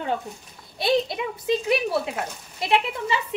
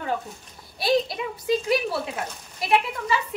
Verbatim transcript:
রকম। এই এটা সি গ্রিন বলতে পারো, এটাকে তোমরা